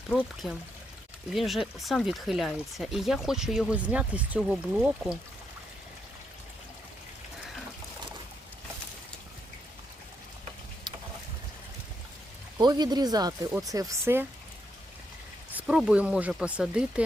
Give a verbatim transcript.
пробки, він же сам відхиляється. І я хочу його зняти з цього блоку. Повідрізати оце все. Спробую, може, посадити.